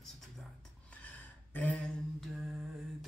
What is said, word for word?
So to that. And uh,